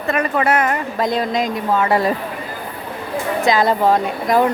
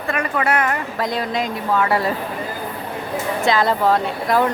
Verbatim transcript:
వస్త్రాలు కూడా భలే ఉన్నాయండి, మోడల్ చాలా బాగున్నాయి. రౌండ్